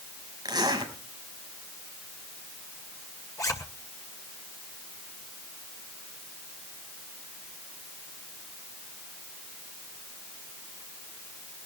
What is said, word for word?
(no speech)